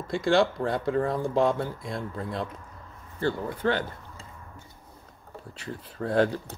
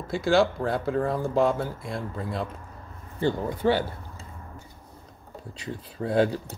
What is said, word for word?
Pick it up, wrap it around the bobbin, and bring up your lower thread. Put your thread